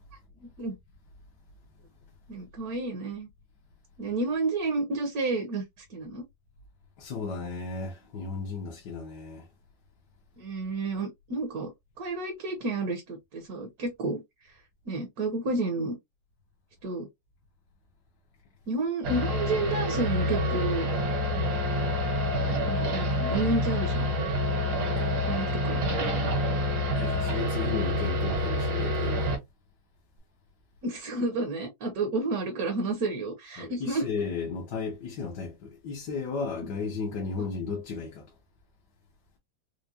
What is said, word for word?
うんうん、かわいいね。いや、日本人女性が好きなの？そうだね。日本人が好きだね。えー、あなんか、海外経験ある人ってさ、結構ね、外国人の人、日本、日本人男性も結構、ね、なんか人気あるじゃん。他の人から。さすが次の意見交換にしてそうだね。あとごふんあるから話せるよ。くれたよ。異性のタイプ、異性のタイプ。異性は外人か日本人どっちがいいかと。